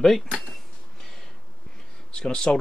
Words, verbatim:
Just going to solder